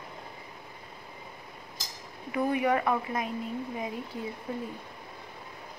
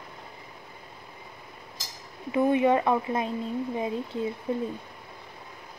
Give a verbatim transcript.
Do your outlining very carefully.